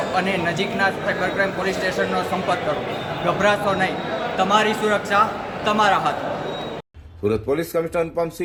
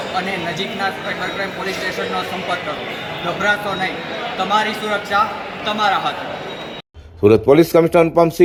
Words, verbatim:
અને નજીકના cyber crime police સ્ટેશનનો સંપર્ક કરો. ગભરાશો નહીં. તમારી સુરક્ષા તમારા હાથમાં. Surat police commissioner pump